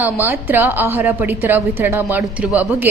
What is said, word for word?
ಮಾತ್ರ ಆಹಾರ ಪಡಿತರ ವಿತರಣೆ ಮಾಡುತ್ತಿರುವ ಬಗ್ಗೆ